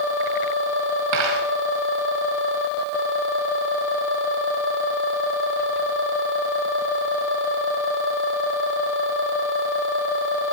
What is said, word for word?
(no speech)